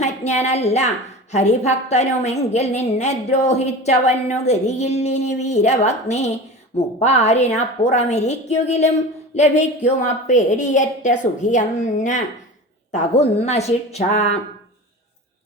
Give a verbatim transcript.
ധർമ്മജ്ഞനല്ല ഹരിഭക്തനുമെങ്കിൽ നിന്നെ ദ്രോഹിച്ചവന്നു ഗതിയില്ലിനി വീരവഗ്നേ. മുപ്പാരിനപ്പുറമിരിക്കുകിലും ലഭിക്കും അപ്പേടിയറ്റ സുഖിയെന്ന് തകുന്ന ശിക്ഷ.